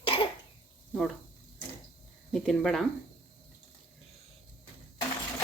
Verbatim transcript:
ನೋಡು ನೀ ತಿನ್ಬೇಡ.